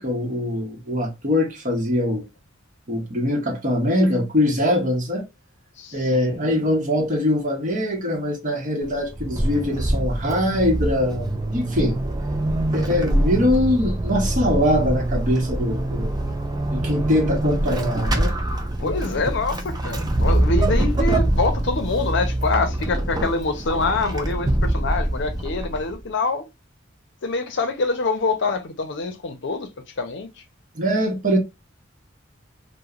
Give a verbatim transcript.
o, o ator que fazia o, o primeiro Capitão América, o Chris Evans, né? É, aí volta a Viúva Negra, mas na realidade que eles vivem eles são Hydra, enfim, é, vira uma salada na cabeça do, do, de quem tenta acompanhar, né? Pois é, nossa, cara. E daí volta todo mundo, né? Tipo, ah, você fica com aquela emoção, ah, morreu esse personagem, morreu aquele, mas aí no final você meio que sabe que eles já vão voltar, né? Porque estão fazendo isso com todos, praticamente. É, parece